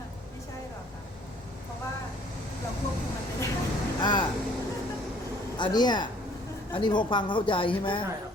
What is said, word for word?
ไม่ใช่หรอกค่ะเพราะว่าเราควบคุมมันไม่ได้อ่าอันเนี้ยอันนี้พอฟังเข้าใจใช่ไหมใช่ครับ